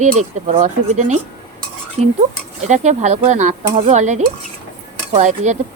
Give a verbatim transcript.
দিয়ে দেখতে পারো, অসুবিধা নেই। কিন্তু এটাকে ভালো করে নাড়তে হবে অলরেডি, কড়াইতে যাতে